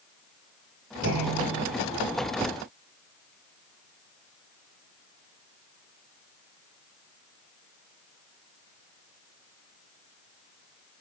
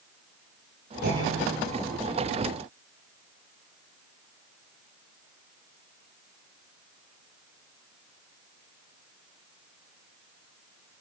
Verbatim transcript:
(no speech)